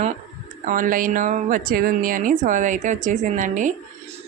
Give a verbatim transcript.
Online వచ్చేది ఉంది అని. సో అదైతే వచ్చేసిందండి.